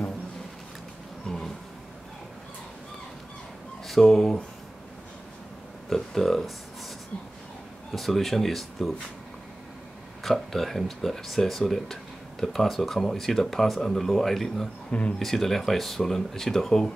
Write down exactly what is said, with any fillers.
Hmm. So the, the the solution is to cut the hem, the abscess so that the pus will come out. You see the pus on the lower eyelid now? Mm-hmm. You see the left eye is swollen. Actually the whole